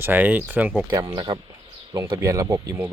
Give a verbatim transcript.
ใช้เครื่องโปรแกรมนะครับลงทะเบียนระบบ อีโม